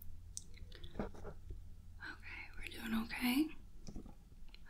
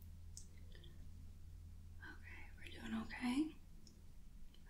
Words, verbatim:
Okay, we're doing okay.